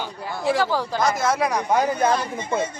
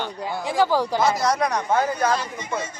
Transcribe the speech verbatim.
எங்க போகுது பதினஞ்சு முப்பது